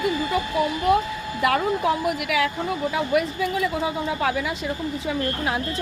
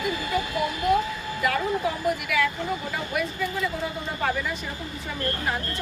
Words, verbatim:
দুটো কম্বো, দারুণ কম্বো, যেটা এখনও গোটা ওয়েস্ট বেঙ্গলে কোথাও তোমরা পাবে না, সেরকম কিছু আমি নতুন আনতে চাই।